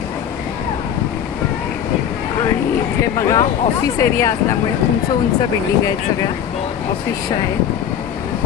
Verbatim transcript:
आणि इथे बघा ऑफिस एरिया असल्यामुळे उंच उंच बिल्डिंग आहेत, सगळ्या ऑफिसच्या आहेत.